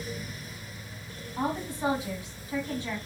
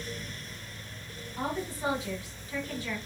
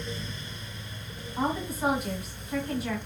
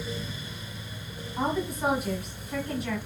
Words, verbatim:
All but the soldiers, Turk and Jerk,